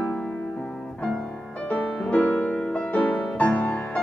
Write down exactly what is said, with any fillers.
(no speech)